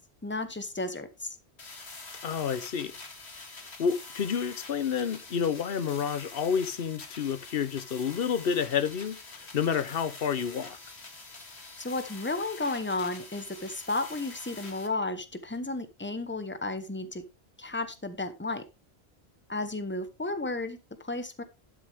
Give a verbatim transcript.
not just deserts. Oh, I see. Well, could you explain then, you know, why a mirage always seems to appear just a little bit ahead of you, no matter how far you walk? So what's really going on is that the spot where you see the mirage depends on the angle your eyes need to catch the bent light. As you move forward, the place where